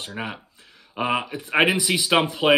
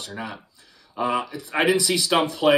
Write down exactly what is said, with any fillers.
or not. Uh, it's, I didn't see Stump play.